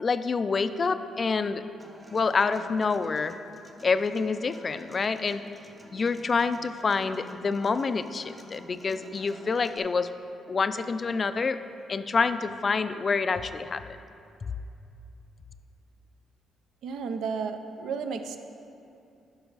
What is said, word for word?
like you wake up and, well, out of nowhere everything is different, right? And you're trying to find the moment it shifted because you feel like it was one second to another and trying to find where it actually happened. Yeah, and that really makes